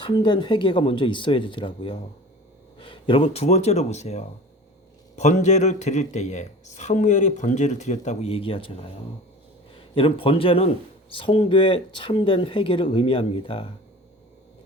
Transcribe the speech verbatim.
참된 회개가 먼저 있어야 되더라고요. 여러분, 두 번째로 보세요. 번제를 드릴 때에 사무엘이 번제를 드렸다고 얘기하잖아요. 여러분, 번제는 성도의 참된 회개를 의미합니다.